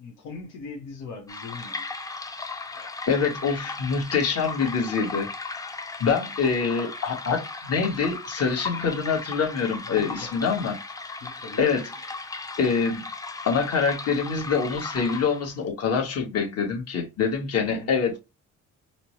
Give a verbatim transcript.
Community diye bir dizi vardı. İzledin mi? Evet, o muhteşem bir diziydi. Ben e, ha- ha- neydi? Sarışın kadını hatırlamıyorum e, ismini ama Hatırlıyorum. evet, e, ana karakterimizle onun sevgili olmasını o kadar çok bekledim ki. Dedim ki hani evet,